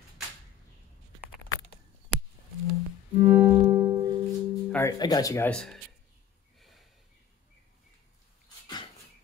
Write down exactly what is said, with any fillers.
All right, I got you guys.